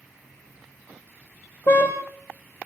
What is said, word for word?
(no speech)